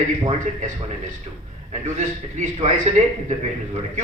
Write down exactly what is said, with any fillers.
The points at S one and S two, and do this at least twice a day if the patient is got acute.